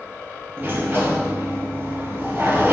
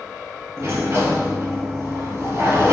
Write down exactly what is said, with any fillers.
(no speech)